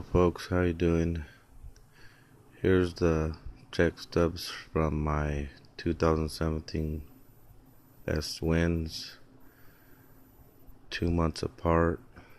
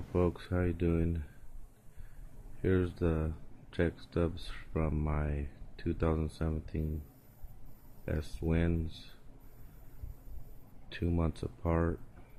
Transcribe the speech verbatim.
Folks, how you doing? Here's the check stubs from my two thousand seventeen best wins, two months apart.